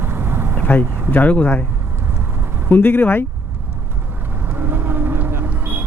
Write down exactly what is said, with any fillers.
ভাই যাবে কোথায়, কোন দিক রে ভাই?